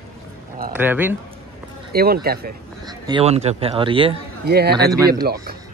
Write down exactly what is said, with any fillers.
Kraven ए one cafe ए one cafe और ये ये है एन बी ए ब्लॉक